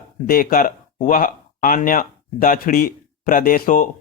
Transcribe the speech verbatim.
देकर वह अन्य दक्षिणी प्रदेशों